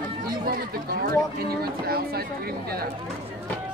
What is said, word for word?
You run with the guard and you run to the outside, you can do that.